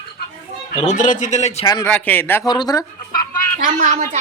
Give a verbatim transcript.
रुद्रची त्याला छान राख आहे. दाखव रुद्र.